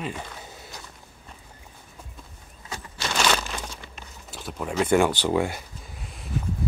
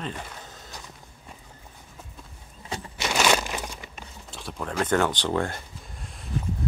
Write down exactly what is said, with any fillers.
Have to put everything else away.